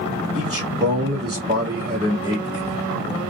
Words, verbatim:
Each bone of his body had an ache in it.